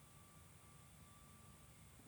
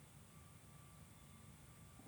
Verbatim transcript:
(no speech)